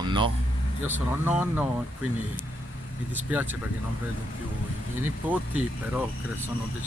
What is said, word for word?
No? Io sono nonno, quindi mi dispiace perché non vedo più i miei nipoti, però sono